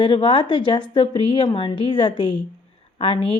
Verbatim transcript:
सर्वात जास्त प्रिय मानली जाते. अनेक